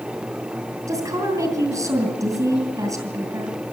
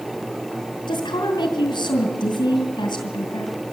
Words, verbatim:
Does color make you sort of dizzy? That's what we heard.